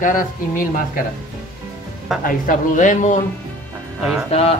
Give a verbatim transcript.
caras y mil máscaras. Ahí está Blue Demon, ajá. Ahí está